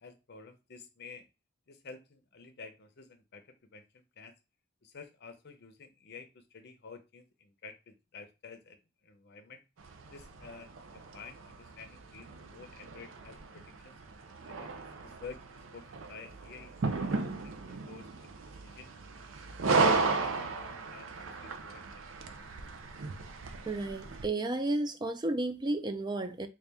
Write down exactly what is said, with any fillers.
health problems. This may this helps in early diagnosis and better prevention plans. Research also using A I to study how genes interact with lifestyles and environment. This uh, combined understanding leads to more accurate health predictions. Research is supported by A I tools in Right. A I is also deeply involved in